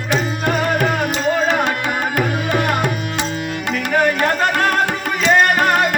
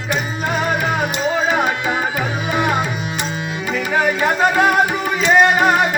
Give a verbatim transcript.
ಕಣ್ಣಾರ ನೋಡಾಟ ನಲ್ಲ ನಿನ್ನ ಎದರಾರು ಏನಾಗ